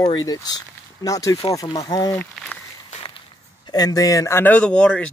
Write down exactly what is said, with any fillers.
quarry that's not too far from my home. And then I know the water is